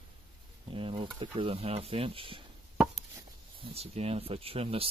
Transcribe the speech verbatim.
and a little thicker than half inch. Once again, if I trim this